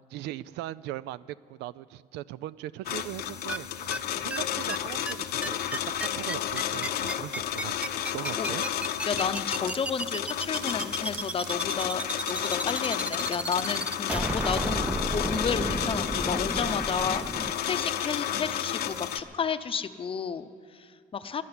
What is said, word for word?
이제 입사한 지 얼마 안 됐고 나도 진짜 저번 주에 첫 출근 했는데 생각보다 사람들이 야 난 저저번 주에 첫 출근해서 나 너보다 너보다 빨리 했네. 야 나는 그냥 뭐 나도 뭐 의외로 괜찮았지. 막 오자마자 회식 해, 해주시고 막 축하해주시고 막 사